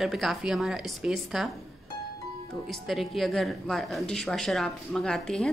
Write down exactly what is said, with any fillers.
पे काफ़ी हमारा स्पेस था। तो इस तरह की अगर डिश वॉशर आप मंगाते हैं